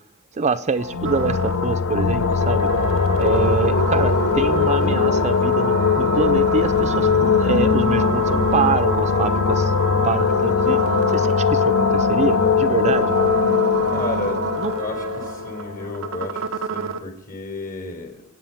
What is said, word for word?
sei lá, séries tipo The Last of Us, por exemplo, sabe? É, cara, tem uma ameaça à vida no, no planeta e as pessoas, é, os meios de produção param, as fábricas param de produzir. Você sente que isso aconteceria, de verdade? Cara, não. Eu acho que sim, viu? Eu acho que sim, porque